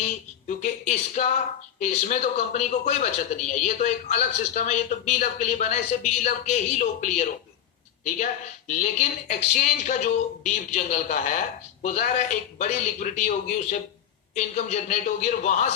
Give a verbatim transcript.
क्योंकि इसका इसमें तो कंपनी को कोई बचत नहीं है, ये तो एक अलग सिस्टम है, ये तो बी लव के लिए बना है, इससे बी लव के ही लोग क्लियर होंगे, ठीक है। लेकिन एक्सचेंज का जो डीप जंगल का है वो ज़ाहिर है एक बड़ी लिक्विडिटी होगी, उससे इनकम जनरेट होगी और वहां